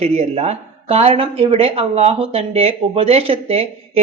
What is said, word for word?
ശരിയല്ല. കാരണം ഇവിടെ അള്ളാഹു തന്റെ ഉപദേശത്തെ